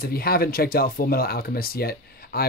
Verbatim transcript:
If you haven't checked out Full Metal Alchemist yet, I